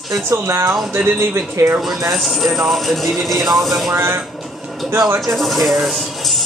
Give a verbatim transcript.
until now, they didn't even care where Ness and all, and D D D and all of them were at. They're like, who cares?